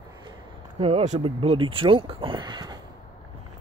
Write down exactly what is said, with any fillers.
Oh, that's a big bloody chunk.